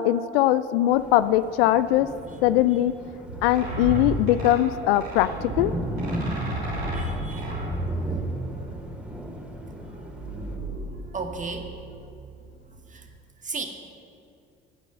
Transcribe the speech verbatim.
installs more public chargers suddenly and E V becomes uh, practical? Okay. See,